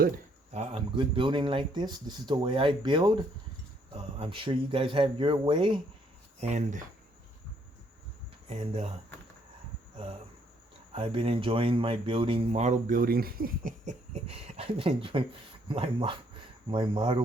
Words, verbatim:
Good. Uh, I'm good building like this. This is the way I build. Uh, I'm sure you guys have your way, and and uh, uh, I've been enjoying my building, model building. I've been enjoying my mo my model.